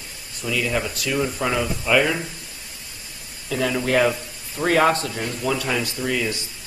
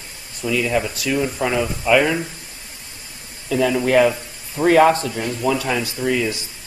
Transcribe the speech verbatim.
So we need to have a two in front of iron. And then we have three oxygens. One times three is